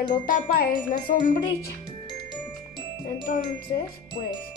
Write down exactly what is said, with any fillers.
Lo tapa es la sombrilla. Entonces, pues